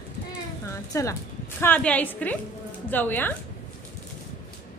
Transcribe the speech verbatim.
हा चला खा दे आईस्क्रीम, जाऊया.